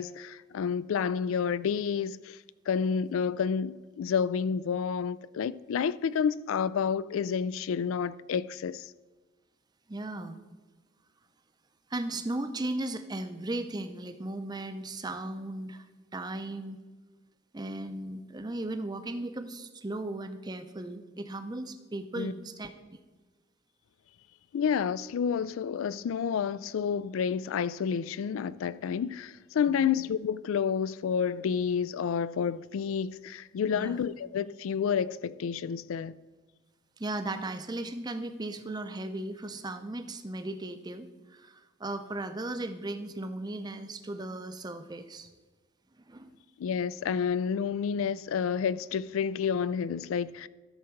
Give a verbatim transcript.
um, planning your days, con- uh, conserving warmth. Like life becomes about essential, not excess. Yeah. And snow changes everything like movement, sound, time, and you know, even walking becomes slow and careful. It humbles people instantly. Yeah, slow also uh, snow also brings isolation at that time. Sometimes road close for days or for weeks. You learn to Yeah. live with fewer expectations there. Yeah, that isolation can be peaceful or heavy. For some, it's meditative. Uh, for others, it brings loneliness to the surface. Yes, and loneliness uh, hits differently on hills. Like